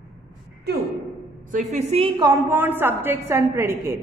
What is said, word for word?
two. So if we see compound subjects and predicates,